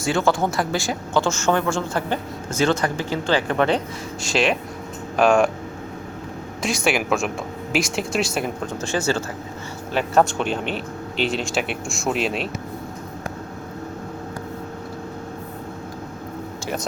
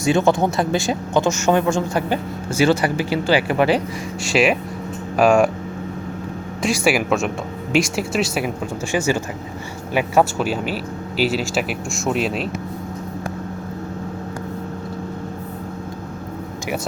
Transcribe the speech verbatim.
Zero কতক্ষণ থাকবে, সে কত সময় পর্যন্ত থাকবে? জিরো থাকবে কিন্তু একেবারে সে ত্রিশ সেকেন্ড পর্যন্ত, বিশ থেকে ত্রিশ সেকেন্ড পর্যন্ত সে জিরো থাকবে। তাহলে এক কাজ করি, আমি এই জিনিসটাকে একটু সরিয়ে নেই, ঠিক আছে।